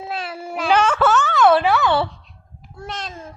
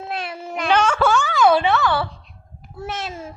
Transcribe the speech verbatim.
Mem. No, no. Mem.